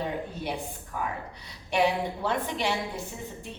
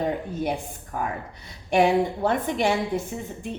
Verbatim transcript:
yes card. And once again, this is the